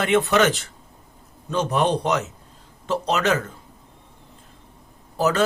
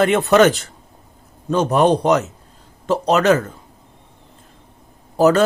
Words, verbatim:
કાર્ય ફરજનો ભાવ હોય તો ઓર્ડર ઓર્ડર